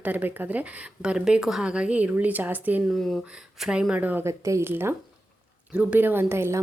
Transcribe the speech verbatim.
ತರಬೇಕಾದ್ರೆ ಬರಬೇಕು. ಹಾಗಾಗಿ ಈರುಳ್ಳಿ ಜಾಸ್ತಿ ಏನು ಫ್ರೈ ಮಾಡೋ ಅಗತ್ಯ ಇಲ್ಲ. ರುಬ್ಬಿರೋವಂಥ ಎಲ್ಲ